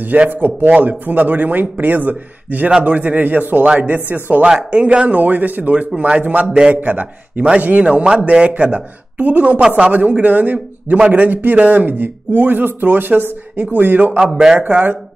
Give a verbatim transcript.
Jeff Coppola, fundador de uma empresa de geradores de energia solar, D C Solar, enganou investidores por mais de uma década. Imagina, uma década. Tudo não passava de, um grande, de uma grande pirâmide, cujos trouxas incluíram a Berkshire